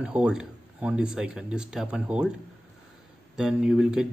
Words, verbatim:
and hold on this icon, just tap and hold, then you will get